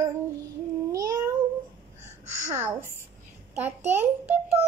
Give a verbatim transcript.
new house. The ten people